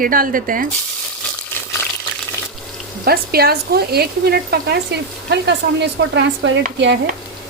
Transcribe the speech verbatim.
ये डाल देते हैं। बस प्याज को एक मिनट पकाएं, सिर्फ हल्का सा हमने इसको ट्रांसपेरेंट किया है।